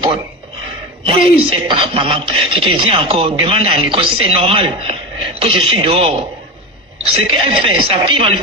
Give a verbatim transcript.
Moi, je ne sais pas, maman. Je te dis encore, demande à Nico si c'est normal que je suis dehors. Ce qu'elle fait, sa fille va lui